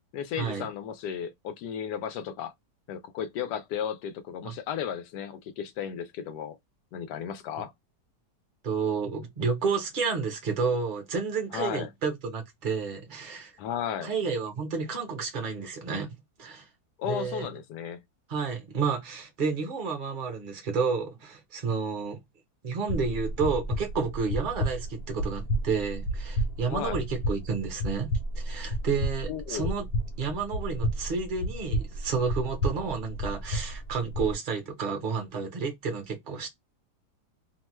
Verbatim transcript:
で、せいじはい。さんのもしお気に入りの場所とか、なんかここ行ってよかったよっていうところがもしあればですね、お聞きしたいんですけども、何かありますえっか？と、僕旅行好きなんですけど、全然海外行っはい。たことなくて、はい。海外は本当に韓国しかないんですよね。おー、そうなんで、ですね。はい。まあ、で、日本はまあまああるんですけど、その、日本で言うと、まあ、結構僕山が大好きってことがあって、山登りはい。結構行くんですね。おで、そー、の山登りのついでに、そのふもとのなんか観光したりとか、ご飯食べたりっていうのを結構し